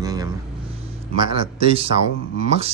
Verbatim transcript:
anh em. Mã là T sáu Max